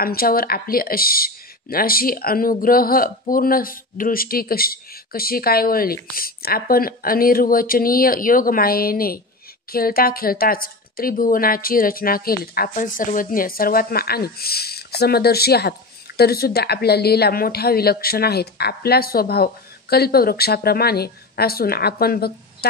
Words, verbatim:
आमच्यावर आपली अशी अशी अनुग्रहपूर्ण दृष्टी कशी कशी काय वळली. आपण अनिर्वचनीय योगमायेने खेळता खेळताच त्रिभुवनाची रचना केलीत. आपण सर्वज्ञ, सर्वात्मा आणि समदर्शी आहात, तरी सुद्धा आपल्या लीला मोठ्या विलक्षण आहेत. आपला स्वभाव कल्पवृक्षाप्रमाणे असून आपण भक्ता